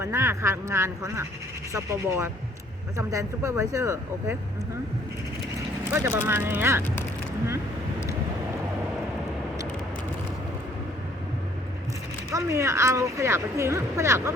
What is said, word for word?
หน้าค่ะงานเขาน่ะสปบอร์ดประจำแดนซูเปอร์ไวเซอร์โอเคอือฮึก็จะประมาณนี้อือฮึก็มีเอาขยะไปทิ้งขยะก็